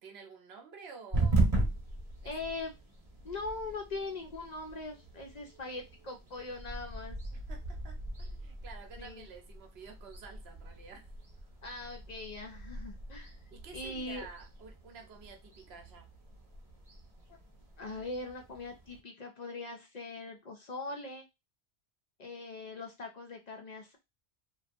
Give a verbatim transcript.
¿Tiene algún nombre o...? Eh, no, no tiene ningún nombre, es espagueti con pollo nada más. Claro, acá sí. También le decimos fideos con salsa en realidad. Ah, ok, ya. ¿Y qué sería y... una comida típica allá? A ver, una comida típica podría ser el pozole, eh, los tacos de carne asada.